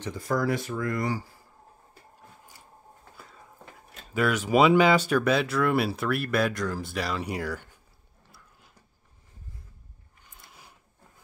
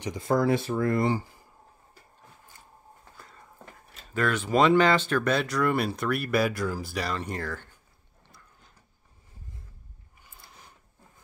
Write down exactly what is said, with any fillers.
to the furnace room. There's one master bedroom and three bedrooms down here.